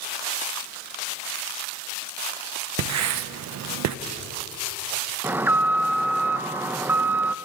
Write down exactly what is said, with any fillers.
(no speech)